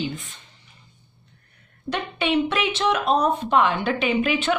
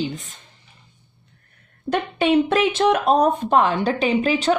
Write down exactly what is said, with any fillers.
The temperature of barn, the temperature